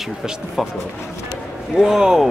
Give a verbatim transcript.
You fish the fuck up. Whoa!